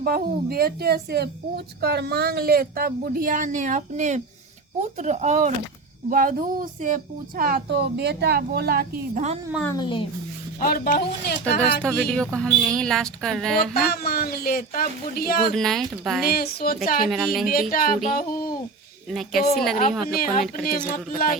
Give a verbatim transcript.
बहू बेटे से पूछ कर मांग ले। तब बुढ़िया ने अपने पुत्र और वधू से पूछा तो बेटा बोला कि धन मांग ले, और बहू ने तो कहा दोस्तों वीडियो को हम यहीं लास्ट कर रहे हैं, मांग ले। तब बुढ़िया गुड नाइट बाय। ने सोचा कि मेरा बेटा बहू मैं कैसी लग रही हूँ आप लोग कमेंट करके जरूर बताइए।